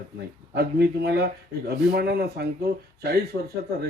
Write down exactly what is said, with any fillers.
नाही. आज मी तुम्हाला एक अभिमानानं सांगतो, चाळीस वर्षाचा